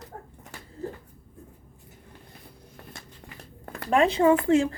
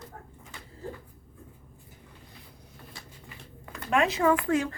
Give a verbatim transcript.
Ben şanslıyım.